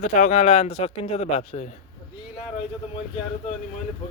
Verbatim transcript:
ठाउँ कहाँ लान्छ सकिन्छ त भाप्छु